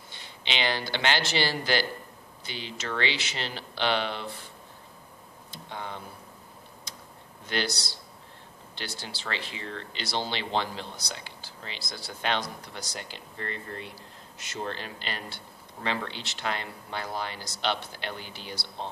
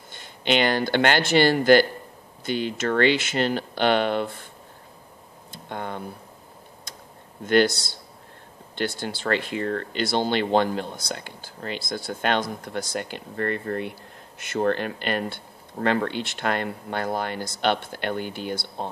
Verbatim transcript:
And imagine that the duration of um, this distance right here is only one millisecond, right? So it's a thousandth of a second, very, very short. And, and remember, each time my line is up, the L E D is on.